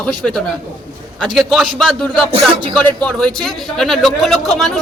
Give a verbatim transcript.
সাহস পেত না। আজকে কসবা দুর্গাপুর আরজিকরের পর হয়েছে, কেননা লক্ষ লক্ষ মানুষ